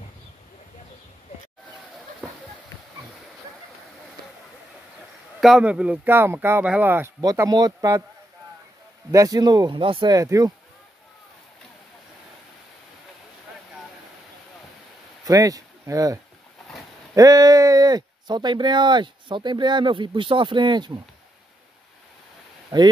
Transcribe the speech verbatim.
Calma, meu piloto, calma, calma, relaxa. Bota a moto pra desce de novo, dá certo, viu? Frente, é. Ei, ei, solta a embreagem, solta a embreagem, meu filho, puxa só a frente, mano.